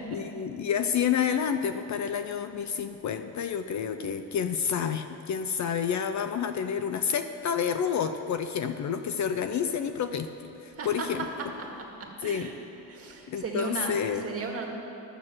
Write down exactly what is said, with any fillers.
Y, y así en adelante, pues para el año dos mil cincuenta yo creo que, quién sabe, quién sabe, ya vamos a tener una secta de robots, por ejemplo, los que se organicen y protesten, por ejemplo. Sí. Entonces, sería una, sería una